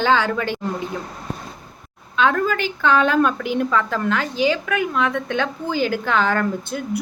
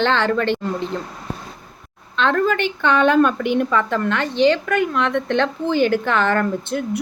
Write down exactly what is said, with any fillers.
அறுவடை முடியும். அறுவடை காலம் அப்படின்னு பார்த்தோம்னா ஏப்ரல் மாதத்தில் பூ எடுக்க ஆரம்பித்து